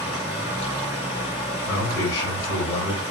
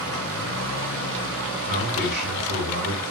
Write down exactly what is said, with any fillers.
Foundation for World